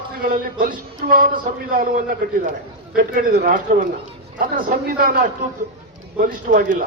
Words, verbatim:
ರಾಷ್ಟ್ರಗಳಲ್ಲಿ ಬಲಿಷ್ಠವಾದ ಸಂವಿಧಾನವನ್ನ ಕಟ್ಟಿದ್ದಾರೆ ಕಟ್ಟಿಕೊಂಡಿದ್ದಾರೆ ರಾಷ್ಟ್ರವನ್ನ. ಆದ್ರೆ ಸಂವಿಧಾನ ಅಷ್ಟು ಬಲಿಷ್ಠವಾಗಿಲ್ಲ.